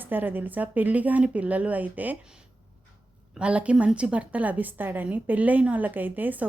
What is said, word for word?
చేస్తారో తెలుసా, పెళ్ళి కాని పిల్లలు అయితే వాళ్ళకి మంచి భర్త లభిస్తాడని, పెళ్ళైన వాళ్ళకైతే